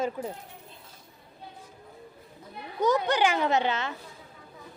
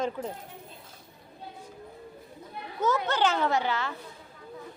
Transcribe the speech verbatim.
கூப்பிடுறாங்க வர்றா.